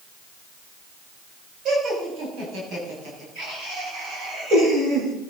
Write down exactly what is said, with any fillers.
(no speech)